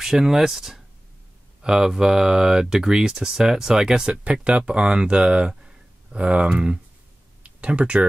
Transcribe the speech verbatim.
option list of uh, degrees to set. So I guess it picked up on the um, temperature